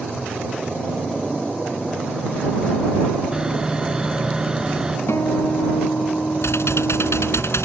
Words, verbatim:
(no speech)